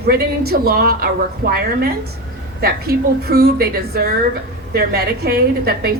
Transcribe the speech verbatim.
written into law a requirement that people prove they deserve their Medicaid, that they